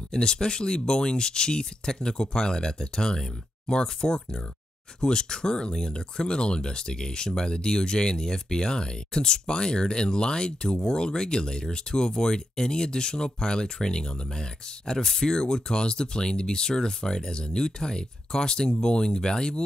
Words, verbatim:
and especially Boeing's chief technical pilot at the time, Mark Faulkner, who is currently under criminal investigation by the D O J and the F B I, conspired and lied to world regulators to avoid any additional pilot training on the MAX, out of fear it would cause the plane to be certified as a new type, costing Boeing valuable